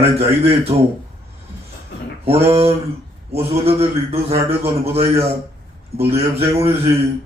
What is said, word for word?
ਚਾਹੀਦੇ ਇੱਥੋਂ। ਹੁਣ ਉਸ ਵੇਲੇ ਦੇ ਲੀਡਰ ਸਾਡੇ ਤੁਹਾਨੂੰ ਪਤਾ ਹੀ ਆ, ਬਲਦੇਵ ਸਿੰਘ ਹੁਣੀ ਸੀ,